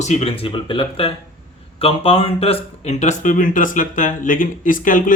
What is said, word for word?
उसी प्रिंसिपल पे लगता है। कंपाउंड इंटरेस्ट इंटरेस्ट पे भी इंटरेस्ट लगता है, लेकिन इस कैलकुलेशन